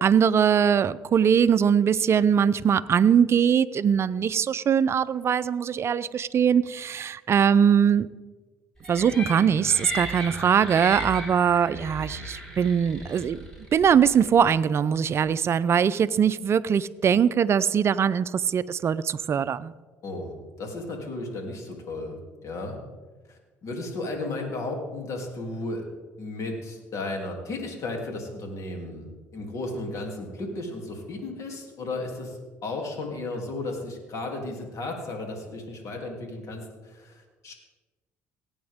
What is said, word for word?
andere Kollegen so 'n bisschen manchmal angeht in 'ner nicht so schönen Art und Weise, muss ich ehrlich gestehen. Ähm, versuchen kann ich's, ist gar keine Frage, aber ja, ich ich bin also, ich bin da 'n bisschen voreingenommen, muss ich ehrlich sein, weil ich jetzt nicht wirklich denke, dass sie daran interessiert ist, Leute zu fördern. Oh, das ist natürlich dann nicht so toll, ja? Würdest du allgemein behaupten, dass du mit deiner Tätigkeit für das Unternehmen im Großen und Ganzen glücklich und zufrieden bist? Oder ist es auch schon eher so, dass dich grade diese Tatsache, dass du dich nicht weiterentwickeln kannst, sch